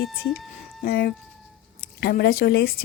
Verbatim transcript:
দিচ্ছি। আর আমরা চলে এসেছি